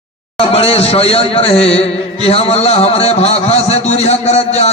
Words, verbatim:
बड़े षड्यंत्र है कि हम अल्लाह हमारे भाषा से दूरिया करत जा